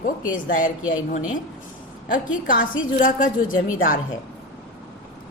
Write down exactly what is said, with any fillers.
को केस दायर किया इन्होंने कि कांसी जुरा का जो जमींदार है